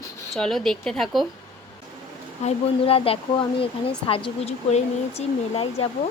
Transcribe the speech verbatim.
চলো দেখতে থাকো। হাই বন্ধুরা, দেখো আমি এখানে সাজুগুজু করে নিয়েছি, মেলায় যাব